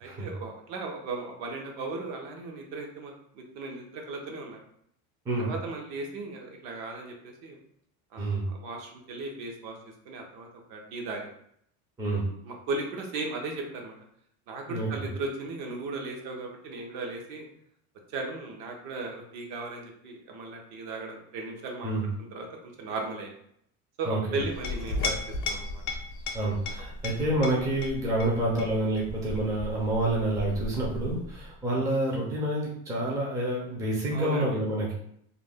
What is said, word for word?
అయితే అట్లా ఒక ఒకటి ½ అవర్ అలానే నిద్ర అయితే మొత్తం నిద్ర కళతోనే ఉన్నా. హ్మ్. తర్వాత మళ్ళీ లేసి ఇంగ ఇట్లా కాదని చెప్పేసి ఆహ్, హ్మ్. వాష్‌రూమ్‌కెళ్ళి ఫేస్ వాష్ చేసుకొని, ఆ తర్వాత ఒక టీ తాగా. హ్మ్. మా కొలీగ్ కూడా సేమ్ అదే చెప్పానన్నమాట. నాకు కూడా చాలా ఓకే. నిద్రొచ్చింది. ఇంక నువ్వు కూడా లేసావు కాబట్టి నేను కూడా లేసి వచ్చాను. నాకు కూడా టీ కావాలని చెప్పి మళ్ళా టీ తాగడం, రెండు నిమిషాలు హ్మ్. మాట్లాడుకున్న తర్వాత కొంచెం నార్మల్ అయ్యాను. So, okay. అప్పుడెళ్ళి మళ్ళీ మేము వర్క్ చేసుకున్నామన్నమాట. అవును. అయితే మనకి గ్రామీణ ప్రాంతాల్లో గాని, లేకపోతే మన అమ్మ వాళ్ళని అలాగ చూసినప్పుడు, వాళ్ళ రొటీన్ అనేది చాలా ఆహ్, బేసిక్‌గా అవునండి. ఉంటది మనకి.